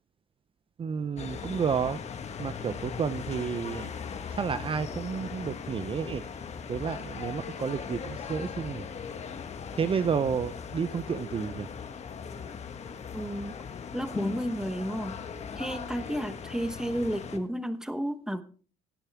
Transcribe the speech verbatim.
Ừm, cũng được. Mà kiểu cuối tuần thì chắc là ai cũng được nghỉ ấy. Với lại nếu mà có lịch gì cũng dễ xin nghỉ. Thế bây giờ đi phương tiện gì nhỉ? Ừ, lớp bốn mươi người đúng không? Thế tao nghĩ là thuê xe du lịch bốn mươi lăm chỗ là